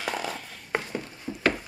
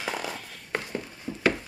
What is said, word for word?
(no speech)